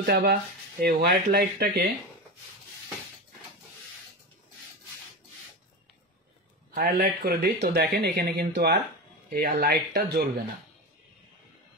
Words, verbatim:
আবার এই white লাইটটাকে highlight করে দিই, তো দেখেন এখানে কিন্তু আর এই লাইটটা জ্বলবে না।